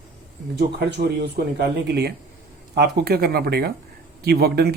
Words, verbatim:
जो खर्च हो रही है उसको निकालने के लिए आपको क्या करना पड़ेगा कि वर्क डन